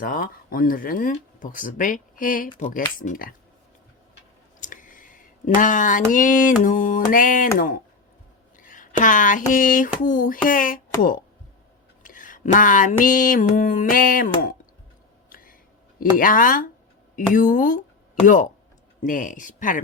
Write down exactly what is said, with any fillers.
해서 오늘은 복습을 해 보겠습니다. 나니 누네 노 하히 후해 호 마미 무메 모 야 유 요 네, 십팔 을